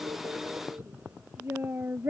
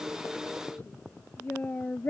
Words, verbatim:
Your